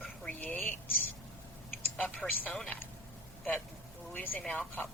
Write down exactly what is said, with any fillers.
create a persona that Louisa May Alcott